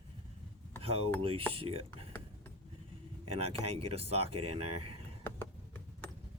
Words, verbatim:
Holy shit. And I can't get a socket in there.